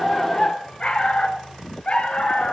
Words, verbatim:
(no speech)